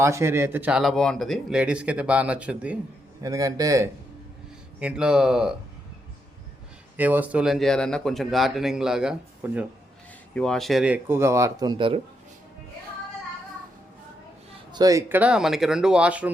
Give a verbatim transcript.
Wash area అయితే చాలా బాగుంటుంది, లేడీస్కి అయితే బాగా నచ్చుద్ది. ఎందుకంటే ఇంట్లో ఏ వస్తువులు ఏం చేయాలన్నా కొంచెం గార్డెనింగ్ లాగా కొంచెం ఈ వాష్ ఏరియా ఎక్కువగా వాడుతుంటారు. సో ఇక్కడ మనకి రెండు వాష్రూమ్